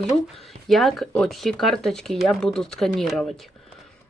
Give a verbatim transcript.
Як оці карточки я буду сканувати.